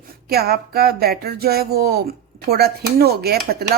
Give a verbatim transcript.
कि आपका बैटर जो है वो थोड़ा थिन हो गया, पतला